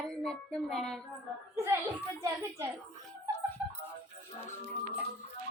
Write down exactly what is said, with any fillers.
Madam.